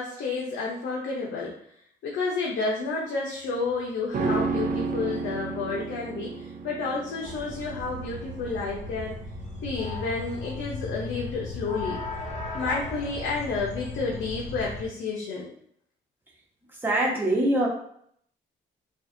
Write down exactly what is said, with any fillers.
stays unforgettable because it does not just show you how beautiful the world can be, but also shows you how beautiful life can feel when it is uh, lived slowly, mindfully, and uh, with uh, deep appreciation. Exactly, you're